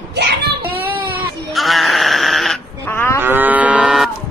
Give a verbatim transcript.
কেন